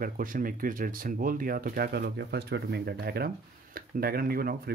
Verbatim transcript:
अगर क्वेश्चन में एक्विज रेजिस्टेंस बोल दिया तो क्या करोगे, first way to make the diagram diagram नहीं बनाओ,